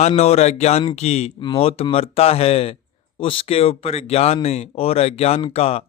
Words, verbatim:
ज्ञान और अज्ञान की मौत मरता है, उसके ऊपर ज्ञान और अज्ञान का